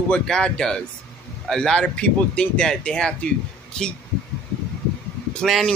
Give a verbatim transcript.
what God does. A lot of people think that they have to keep planning